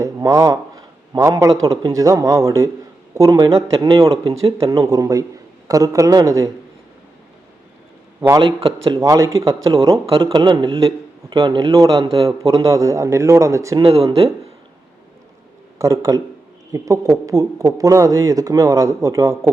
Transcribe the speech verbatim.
மா மாம்பழத்தோட பிஞ்சு தான் மாவடு. குறும்பைனா தென்னையோட பிஞ்சு தென்னங்குறும்பை. கருக்கல்னா என்னது? வாழை கச்சல். வாழைக்கு கச்சல் வரும். கருக்கல்னா நெல். ஓகேவா? நெல்லோட அந்த பொருந்தாது நெல்லோட அந்த சின்னது வந்து கருக்கல். இப்போ கொப்பு. கொப்புனா அது எதுக்குமே வராது. ஓகேவா?